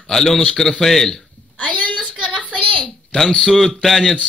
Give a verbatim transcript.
Аленушка Рафаэль. Аленушка Рафаэль. Танцуют танец